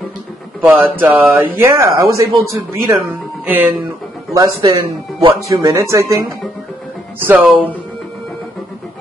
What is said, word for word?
But, uh, yeah, I was able to beat him in less than, what, two minutes, I think? So,